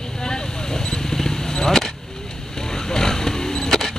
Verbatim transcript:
What?